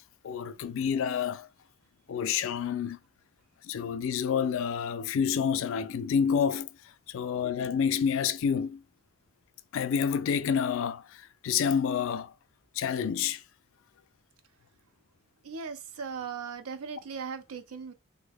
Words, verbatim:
or Kabira or Sham. So these are all a few songs that I can think of. So that makes me ask you, have you ever taken a December challenge? Yes, uh, definitely. I have taken